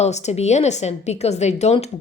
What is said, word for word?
to be innocent because they don't